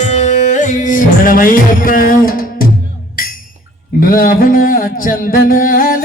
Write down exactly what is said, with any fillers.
శరణమయ్యప్ప రావణ చందన